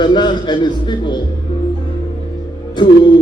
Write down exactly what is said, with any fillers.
and his people to